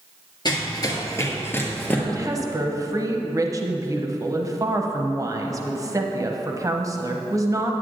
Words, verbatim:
Hesper, free, rich, and beautiful, and far from wise, with Sepia for counselor, was not